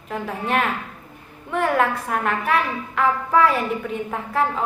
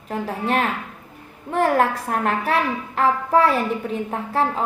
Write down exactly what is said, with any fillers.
Contohnya, melaksanakan apa yang diperintahkan